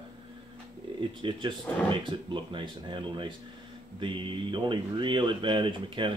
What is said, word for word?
it, it just makes it look nice and handle nice. The only real advantage mechanically